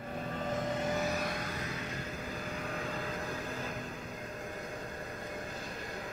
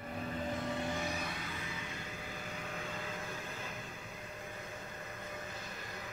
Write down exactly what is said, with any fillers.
(no speech)